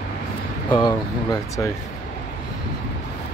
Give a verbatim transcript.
uh, let's say